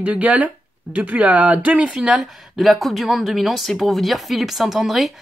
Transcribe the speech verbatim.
de Galles depuis la demi-finale de la Coupe du Monde deux mille onze. C'est pour vous dire, Philippe Saint-André